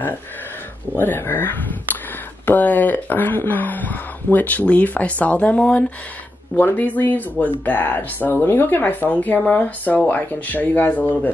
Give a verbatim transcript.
whatever. But I don't know which leaf I saw them on. One of these leaves was bad. So let me go get my phone camera so I can show you guys a little bit